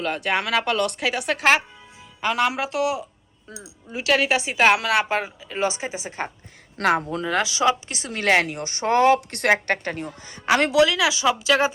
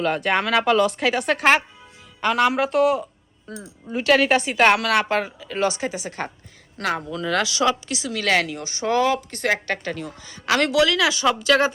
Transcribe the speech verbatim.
যে আমেনা আপা লস খাইতেছে খাক, এখন আমরা তো লুটা নিতেছি, তা আমেনা আপার লস খাইতেছে খাক না। বোনেরা সব কিছু মিলায় নিও, সব কিছু একটা একটা নিও। আমি বলি না সব জায়গাতে